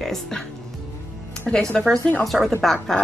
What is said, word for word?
guys. Okay, so the first thing, I'll start with the backpack.